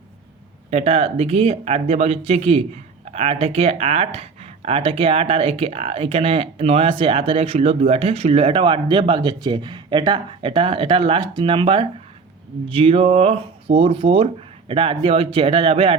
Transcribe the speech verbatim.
এটা দেখি আট দিয়ে ভাগ হচ্ছে কি আট একে আট, আট একে আট, আর একে এখানে নয় আছে, আটের এক ষোলো, দুই আটে ষোলো, এটাও আট দিয়ে ভাগ যাচ্ছে। এটা এটা এটা last number zero four four, এটা আট দিয়ে ভাগ হচ্ছে, এটা যাবে আট